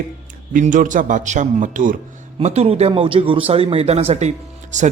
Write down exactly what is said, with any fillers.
बिंजोडचा बादशाह मथुर मथुर उद्या मौजे गुरुसाळी मैदानासाठी